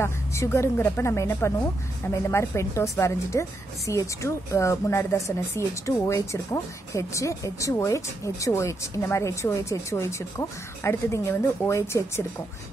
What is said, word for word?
சுகருங்கிறப்ப நம்ம என்ன பண்ணுவோம், நம்ம இந்த மாதிரி பென்டோஸ் வரைஞ்சிட்டு சிஹெச் டூ முன்னாடி தான் சொன்னேன் சிஹெச் டூ ஓஹெச் இருக்கும், ஹெச் ஹெச்ஓஹெச் ஹெச்ஓஹெச் இந்த மாதிரி ஹெச்ஓஹெச் ஹெச்ஓஹெச் இருக்கும். அடுத்தது இங்கே வந்து ஓஹெச்ஹெச் இருக்கும்.